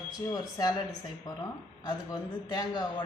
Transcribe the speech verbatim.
வச்சு ஒரு சாலடு செய்ய போகிறோம். அதுக்கு வந்து தேங்காய்